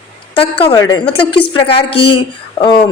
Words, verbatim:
तक का वर्णन, मतलब किस प्रकार की